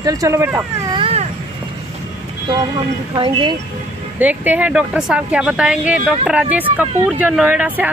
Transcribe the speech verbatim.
चल चलो बेटा। तो अब हम दिखाएंगे, देखते हैं डॉक्टर साहब क्या बताएंगे। डॉक्टर राजेश कपूर जो नोएडा से